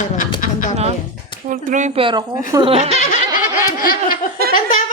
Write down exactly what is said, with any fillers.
Tanda ko yan. Wala yung pera ko. Tanda